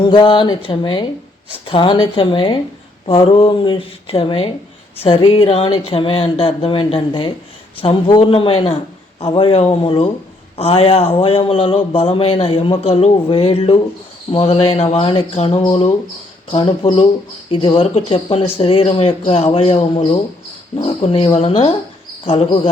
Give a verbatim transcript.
అంగానిచమే స్థానిచమే పరోంగిచమే శరీరానిచమే అంటే అర్థం ఏంటంటే సంపూర్ణమైన అవయవములు, ఆయా అవయములలో బలమైన ఎముకలు, వేళ్ళు మొదలైన వాని కణువులు కణుపులు ఇది వరకు చెప్పని శరీరం యొక్క అవయవములు నాకు నీ వలన కలుగుగా.